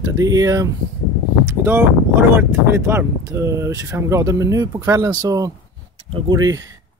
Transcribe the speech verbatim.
Det är, idag har det varit väldigt varmt, tjugofem grader, men nu på kvällen så går det